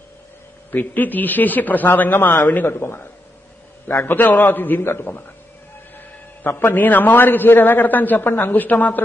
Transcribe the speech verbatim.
పెట్టి తీసేసి ప్రసాదంగా మా ఆవిడ్ని కట్టుకోమన్నారు, లేకపోతే ఎవరో అతిథిని కట్టుకోమన్నారు తప్ప నేను అమ్మవారికి చీర ఎలా కడతాను చెప్పండి? అంగుష్ట మాత్రం